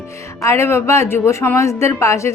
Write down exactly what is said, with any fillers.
আরে বাবা, যুব সমাজদের পাশে